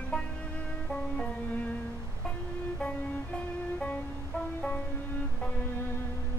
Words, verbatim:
(no speech)